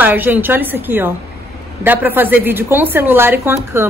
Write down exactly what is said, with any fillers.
Gente, olha isso aqui, ó. Dá pra fazer vídeo com o celular e com a câmera.